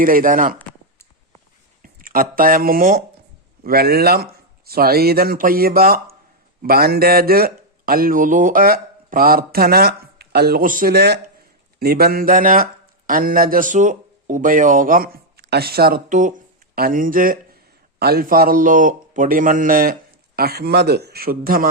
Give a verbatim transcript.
എഴുതാനാണ്. അത്തയമ്മുമു വെള്ളം, സഈദൻ ത്വയ്യിബ ബാൻഡേജ്, അൽ വുളൂ പ്രാർത്ഥന, അൽ ഗുസ്ല് നിബന്ധന, അൻ നജസു ഉപയോഗം, അശ്ശർത്തു അഞ്ച്, അൽ ഫർളു പൊടിമണ്ണ്, അഹ്മദ് ശുദ്ധമായ